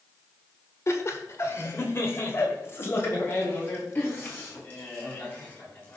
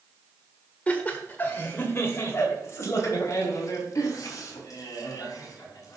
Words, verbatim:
Just looking around, looking. Yeah.